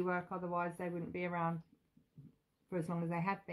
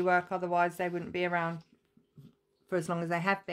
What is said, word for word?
work, otherwise they wouldn't be around for as long as they have been.